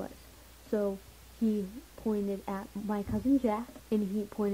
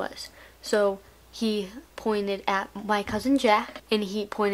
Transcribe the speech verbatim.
was. So he pointed at my cousin Jack, and he pointed